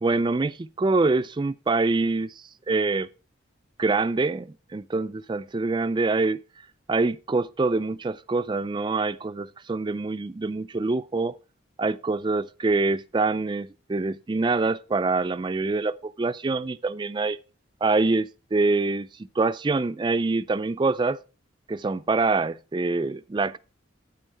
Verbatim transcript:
Bueno, México es un país eh, grande, entonces al ser grande hay, hay costo de muchas cosas, ¿no? Hay cosas que son de muy, de mucho lujo, hay cosas que están este, destinadas para la mayoría de la población y también hay, hay este, situación, hay también cosas que son para este, la